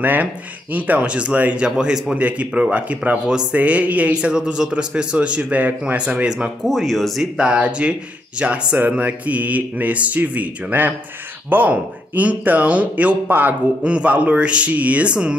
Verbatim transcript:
né? Então, Gislaine, já vou responder aqui pra, aqui pra você. E aí, se as outras pessoas tiverem com essa mesma curiosidade, já sana aqui neste vídeo, né? Bom, então eu pago um valor X, um